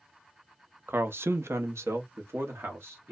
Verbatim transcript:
Karl soon found himself before the house.